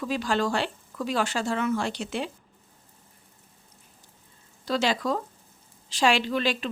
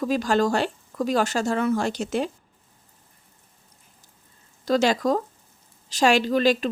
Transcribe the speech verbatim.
খুবই ভালো হয়, খুবই অসাধারণ হয় খেতে। তো দেখো সাইডগুলো একটু